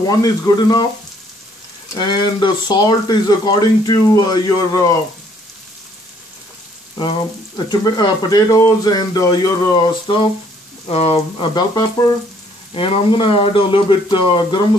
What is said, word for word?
one is good enough, and uh, salt is according to uh, your uh, uh, uh, potatoes and uh, your uh, stuff, uh, uh, bell pepper, and I'm gonna add a little bit uh, garam